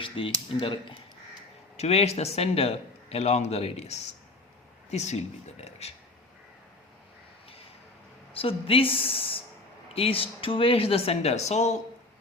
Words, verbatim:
the in the towards the center along the radius. This will be the direction. So this is towards the center. So